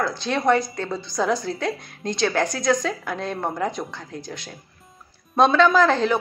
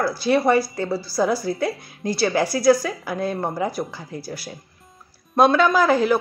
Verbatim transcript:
જે હોય તે બધું સરસ રીતે નીચે બેસી જશે અને મમરા ચોખ્ખા થઈ જશે. મમરામાં રહેલો